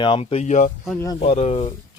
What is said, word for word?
ਆਮ ਤੇ ਹੀ ਆ ਪਰ